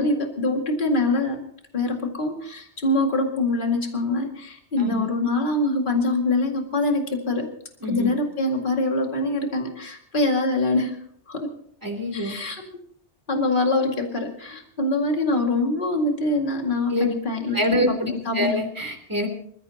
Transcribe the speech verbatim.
இத இத விட்டுட்டு என்னால வேற பக்கம் சும்மா கூட போ முடியலன்னு வச்சுக்கோங்களேன். இந்த ம்ஹ்ம். ஒரு நாலாம் வகுப்பு அஞ்சாம் வகுப்புலலாம் எங்க அப்பா தான் என்ன கேட்பாரு. "கொஞ்ச ம்ஹ்ம். நேரம் போய் அங்க பாரு எவ்வளோ குழந்தைங்க இருக்காங்க. போய் ஏதாவது விளையாடு." ஐய்யய்யோ! அந்த மாரிலாம் அவரு கேட்பாரு. அந்த மாரி நான் ரொம்ப வந்துட்டு நான் நான் எனக்கு படிப்பேன். என் வீட்ல விளையாடவே சாப்பாடு பிடிக்கல. சாப்பிடுவேன். எனக்கு